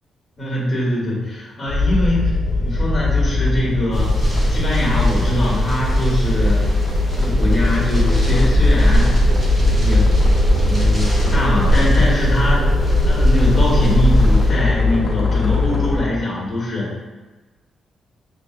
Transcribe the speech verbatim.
嗯，对对对，呃，因为怎么说呢，就是这个西班牙，我知道它就是这个国家，就是虽虽然也嗯不大嘛，但但是它它的那个高铁密度在那个整个欧洲来讲都是